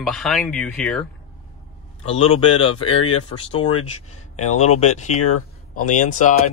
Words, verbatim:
Behind you here, a little bit of area for storage and a little bit here on the inside.